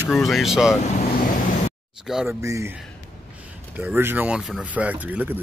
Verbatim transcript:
screws on each side. It's gotta be the original one from the factory. Look at this.